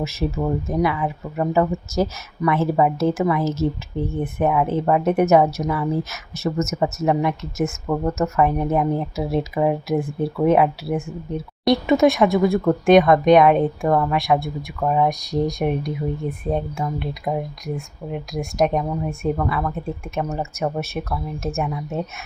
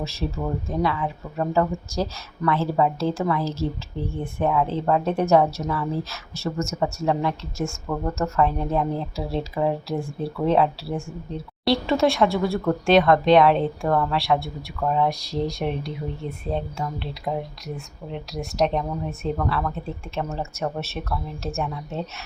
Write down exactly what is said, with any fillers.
অবশ্যই বলবেন। আর প্রোগ্রামটা হচ্ছে মাহির বার্থডে, তো মাহি গিফট পেয়ে গেছে। আর এই বার্থডেতে যাওয়ার জন্য আমি আসলে বুঝতে পারছিলাম না কি ড্রেস পরবো, তো ফাইনালি আমি একটা রেড কালার ড্রেস বের করি। আর ড্রেস বের একটু তো সাজুগুজু করতে হবে, আর এই তো আমার সাজুগুজু করা শেষ, রেডি হয়ে গেছি একদম রেড কালার ড্রেস পরে। ড্রেসটা কেমন হয়েছে এবং আমাকে দেখতে কেমন লাগছে অবশ্যই কমেন্টে জানাবে।